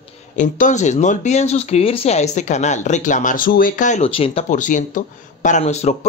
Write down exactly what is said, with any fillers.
Entonces, no olviden suscribirse a este canal, reclamar su beca del ochenta por ciento para nuestro